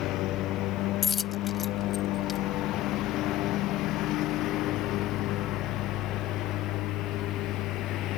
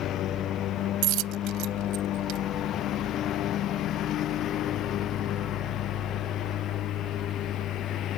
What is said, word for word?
(no speech)